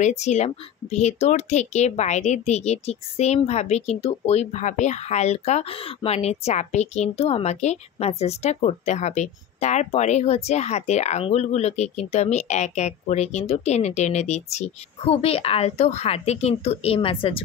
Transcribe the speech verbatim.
করেছিলাম ভেতর থেকে বাইরের দিকে ঠিক সেমভাবে কিন্তু ওইভাবে হালকা মানে চাপে কিন্তু আমাকে ম্যাসাজটা করতে হবে। তারপরে হচ্ছে হাতের আঙ্গুলগুলোকে কিন্তু আমি এক এক করে কিন্তু টেনে টেনে দিচ্ছি। খুবই আলতো হাতে কিন্তু এই ম্যাসাজ